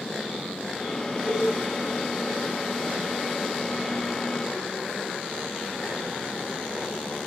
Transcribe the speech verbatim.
(no speech)